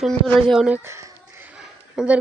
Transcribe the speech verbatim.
সুন্দর হয়েছে অনেক। এদের